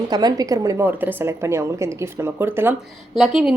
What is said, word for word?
Comment bigger மூலிமா ஒருத்தரை select பண்ணி அவங்களுக்கு இந்த கிஃப்ட் நம்ம கொடுத்துலாம். Lucky win